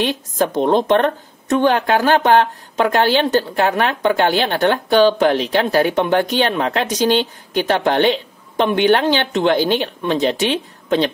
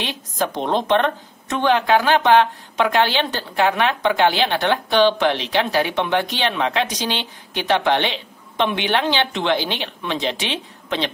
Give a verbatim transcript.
sepuluh per dua. Karena apa? Perkalian karena perkalian adalah kebalikan dari pembagian. Maka di sini kita balik pembilangnya dua ini menjadi penyebab